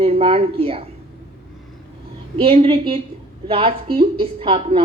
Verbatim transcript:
निर्माण किया। गेंद्र की राज की स्थापना